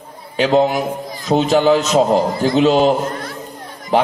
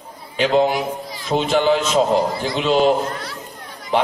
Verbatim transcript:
এবং শৌচালয় সহ যেগুলো